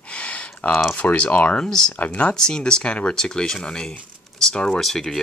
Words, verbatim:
uh, for his arms. I've not seen this kind of articulation on a Star Wars figure yet.